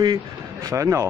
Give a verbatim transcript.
会烦恼。